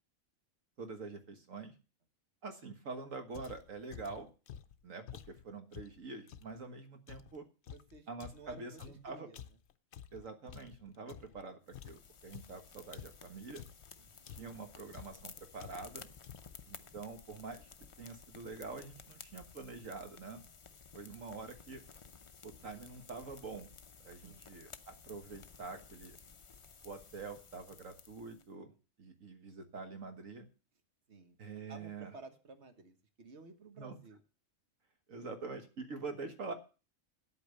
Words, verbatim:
Todas as refeições? Assim, falando agora é legal, né, porque foram três dias, mas ao mesmo tempo Vocês a nossa não era o que cabeça não vocês estava queriam, né. exatamente, não estava preparada para aquilo, porque a gente estava com saudade da família, tinha uma programação preparada, então por mais que tenha sido legal, a gente não tinha planejado, né. Foi numa hora que o time não estava bom pra gente aproveitar aquele o hotel que estava gratuito e e visitar ali Madrid. Sim, vocês não estavam Eh preparados para Madrid, vocês queriam ir para o Não. Brasil. Exatamente. E e vou até te falar